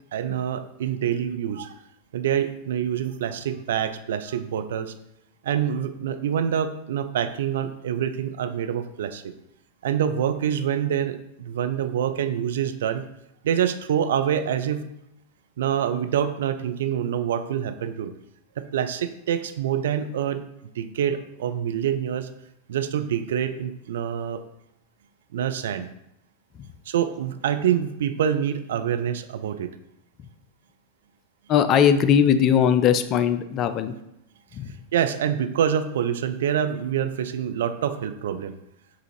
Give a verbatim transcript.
and uh, in daily use they are, you know, using plastic bags, plastic bottles, and you know, even the, you know, packing on everything are made up of plastic. And the work is when they when the work and use is done, they just throw away as if, no, without not thinking, no, what will happen to it. The plastic takes more than a decade or million years just to degrade in uh, the sand. So I think people need awareness about it. Uh, I agree with you on this point, Dhaval. Yes, and because of pollution, there are we are facing lot of health problem.